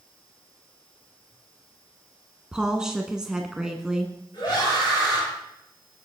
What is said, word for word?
Paul shook his head gravely.